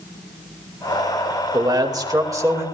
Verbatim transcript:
The lad struck so